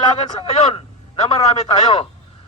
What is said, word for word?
Kailangan sa ngayon na marami tayo.